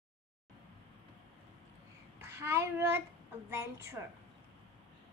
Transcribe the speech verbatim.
Pirate Adventure